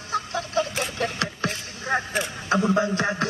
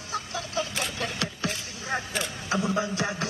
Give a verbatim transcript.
Abun bang jago